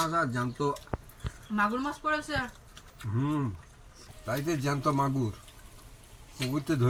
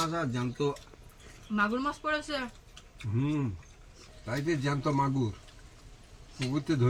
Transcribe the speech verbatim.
জ্যান্ত মাগুর মাছ পড়েছে। হুম তাইতে জ্যান্ত মাগুর পুকুরতে